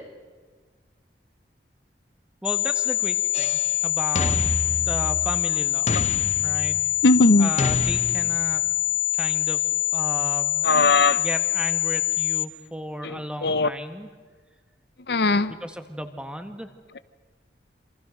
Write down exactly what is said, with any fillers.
Well, that's the great thing about the family love, right? Mhm. Uh, they cannot kind of uh, get angry at you for a long time Mm. because of the bond.